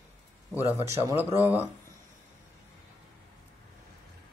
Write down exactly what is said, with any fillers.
Ora facciamo la prova.